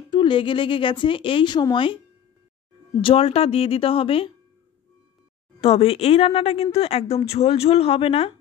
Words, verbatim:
একটু লেগে লেগে গেছে, এই সময় জলটা দিয়ে দিতে হবে। তবে এই রান্নাটা কিন্তু একদম ঝোল ঝোল হবে না,